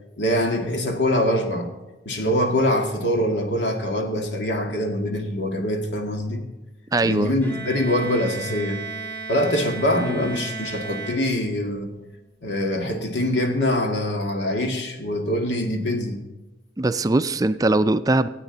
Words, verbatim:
لا يعني بحيث اكلها واشبع، مش اللي هو اكلها على الفطار ولا اكلها كوجبه سريعه كده ما بين الوجبات، فاهم قصدي؟ يعني دي ايوه. بالنسبه لي الوجبه الاساسيه. فلا تشبعني بقى، مش مش هتحط لي آه، حتتين جبنه على على عيش وتقول لي دي بيتزا. بس بص، انت لو دقتها